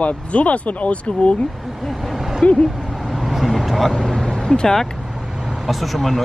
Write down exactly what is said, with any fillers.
Sowas von ausgewogen. Schönen guten Tag. Guten Tag. Hast du schon mal neu